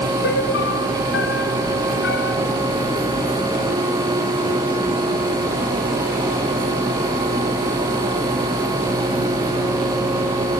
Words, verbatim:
(no speech)